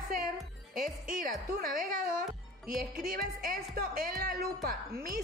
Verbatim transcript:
hacer es ir a tu navegador y escribes esto en la lupa, mis